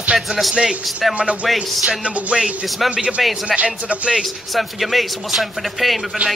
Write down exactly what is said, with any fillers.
Feds and the snakes, them on the waist, send them away. Dismember your veins and I enter the place. Send for your mates, and we'll send for the pain with a length.